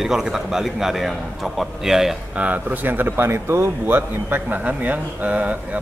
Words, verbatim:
Jadi kalau kita kebalik nggak ada yang copot. Iya, iya. Uh, terus yang ke depan itu buat impact nahan yang uh,